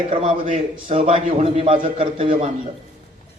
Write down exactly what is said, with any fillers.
कार्यक्रमामध्ये सहभागी होणं मी माझं कर्तव्य मानलं.